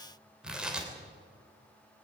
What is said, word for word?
(no speech)